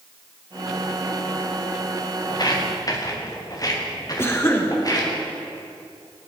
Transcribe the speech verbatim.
(no speech)